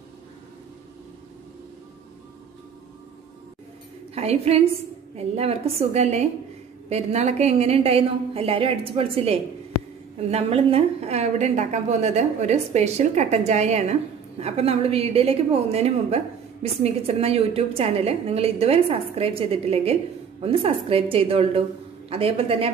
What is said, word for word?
Hi friends, എല്ലാവർക്കും സുഖമല്ലേ? പെരുന്നാളൊക്കെ എങ്ങനെ ഉണ്ടായിരുന്നു? എല്ലാവരും അടിച്ചു പൊളിച്ചില്ലേ? നമ്മളിന്ന് ഇവിടെ ഉണ്ടാക്കാൻ പോകുന്നത് ഒരു സ്പെഷ്യൽ കട്ടൻ ചായയാണ്. അപ്പം നമ്മൾ വീഡിയോയിലേക്ക് പോകുന്നതിന് മുമ്പ് ബിസ്മി കിച്ചൺ എന്ന യൂട്യൂബ് ചാനൽ നിങ്ങൾ ഇതുവരെ സബ്സ്ക്രൈബ് ചെയ്തിട്ടില്ലെങ്കിൽ ഒന്ന് സബ്സ്ക്രൈബ് ചെയ്തോളൂ. അതേപോലെ തന്നെ